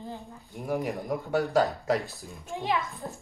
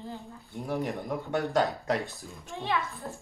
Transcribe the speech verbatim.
Nie, no, no chyba daj, daj synu. No ja chcę